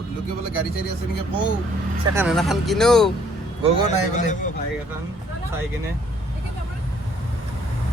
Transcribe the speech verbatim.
লোকে বলে গাড়ী চাৰি আছে নেকি কও সেখানে এখন কিনো গগো নাই বলে ভাই এখন চাই কিনে